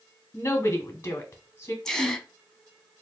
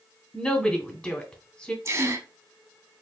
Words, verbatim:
Nobody would do it. So